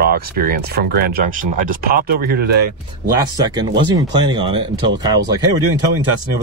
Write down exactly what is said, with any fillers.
raw experience from Grand Junction. I just popped over here today, last second, wasn't even planning on it until Kyle was like, hey, we're doing towing testing over